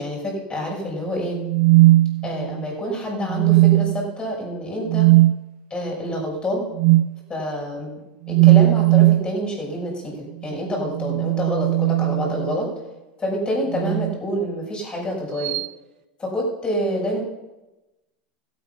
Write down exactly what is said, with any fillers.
يعني فاك عارف اللي هو إيه، آآ أمّا يكون حد عنده فكرة ثابتة إن أنت آآ اللي غلطان، فالكلام مع الطرف التاني مش هيجيب نتيجة، يعني أنت غلطان، أنت غلط، كُلّك على بعضك غلط، فبالتالي أنت مهما تقول ما فيش حاجة هتتغيّر، فكنت دايمًا